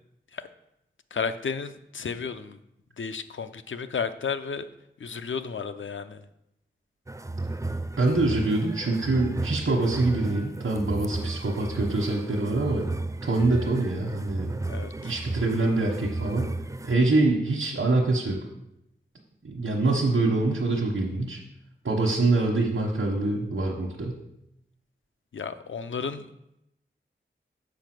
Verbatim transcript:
Ya, karakterini seviyordum. Değişik, komplike bir karakter ve üzülüyordum arada yani. Ben de üzülüyordum çünkü hiç babası gibi değil. Tamam babası psikopat kötü özellikleri var ama Tony de Tony ya. Hani Evet. iş bitirebilen bir erkek falan. A J hiç alakası yok. Yani nasıl böyle olmuş o da çok ilginç. Babasının herhalde ihmalkarlığı var burada. Ya onların